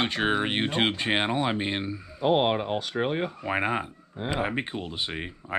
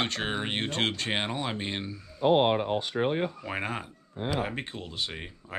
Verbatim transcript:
future YouTube channel. I mean... Oh, out of Australia? Why not? Yeah. That'd be cool to see. I